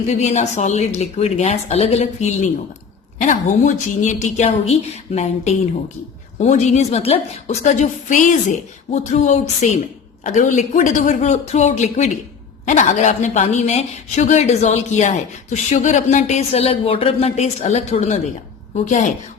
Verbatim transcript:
पे भी ना सॉलिड लिक्विड गैस अलग अलग फील नहीं होगा, है ना। होमोजीनियटी क्या होगी, मेंटेन होगी। होमोजीनियस मतलब उसका जो फेज है वो थ्रू आउट सेम है। अगर वो लिक्विड है तो फिर थ्रू आउट लिक्विड ही है ना। अगर आपने पानी में शुगर डिसॉल्व किया है तो शुगर अपना टेस्ट अलग, वाटर अपना टेस्ट अलग थोड़ा ना देगा। वो क्या है,